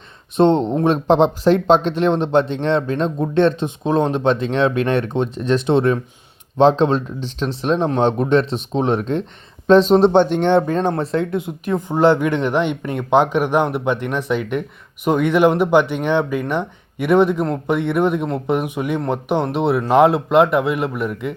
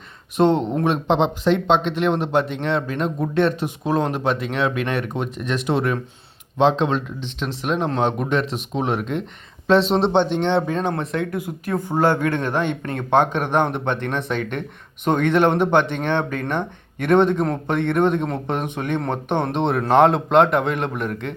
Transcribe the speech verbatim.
So உங்களுக்கு ப side பக்கத்துலேயே வந்து பார்த்தீங்க அப்படின்னா குட் எர்த் ஸ்கூலும் வந்து பார்த்தீங்க அப்படின்னா இருக்குது. ஜஸ்ட் ஒரு வாக்கபிள் டிஸ்டன்ஸில் நம்ம குட் எர்த் ஸ்கூல் இருக்குது. ப்ளஸ் வந்து பார்த்தீங்க அப்படின்னா நம்ம சைட்டு சுற்றியும் ஃபுல்லாக வீடுங்க தான். இப்போ நீங்கள் பார்க்குறது தான் வந்து பார்த்தீங்கன்னா சைட்டு. ஸோ இதில் வந்து பார்த்தீங்க அப்படின்னா இருபதுக்கு முப்பது இருபதுக்கு முப்பதுன்னு சொல்லி மொத்தம் வந்து ஒரு நாலு பிளாட் அவைலபிள் இருக்குது.